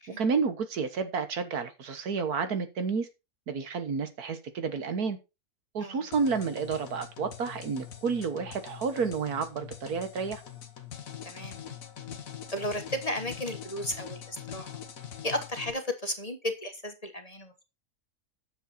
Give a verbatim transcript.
وكمان وجود سياسات بقى تشجع الخصوصية وعدم التمييز، ده بيخلي الناس تحس كده بالأمان، آه. خصوصا لما الإدارة بقى توضح إن كل واحد حر إنه يعبر بطريقة تريحه. تمام. طب لو رتبنا أماكن الجلوس أو الاستراحة، إيه أكتر حاجة في التصميم تدي إحساس بالأمان والراحة؟